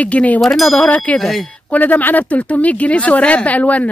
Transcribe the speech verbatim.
جنيه ورينا ظهرها كده. كل ده معانا ب تلتمية جنيه صورات بالوانها.